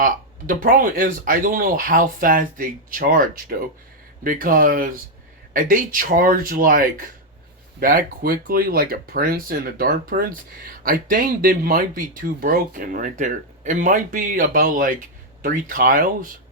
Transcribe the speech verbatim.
Uh, the problem is, I don't know how fast they charge, though. Because if they charge, like, that quickly, like a Prince and a Dark Prince, I think they might be too broken right there. It might be about, like, three tiles.